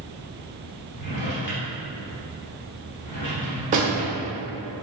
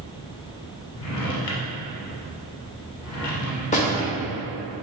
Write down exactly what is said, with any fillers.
(no speech)